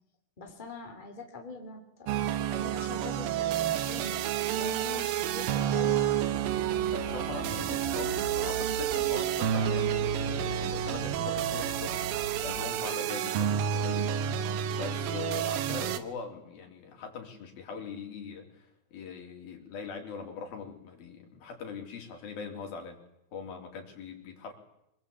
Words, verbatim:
بس انا عايزاك قبل ما ت... يعني عشان برضه بس لو خلاص يعني لو خلاص الست خلاص تفتح يعني الثلاثة خلاص هم مجانين بس عشان هو يعني حتى مش مش بيحاول يجي ي- ي- لا يلعبني، ولما بروح له ما بي حتى ما بيمشيش عشان يبين ان هو زعلان. هو ما ما كانش بي- بيتحرك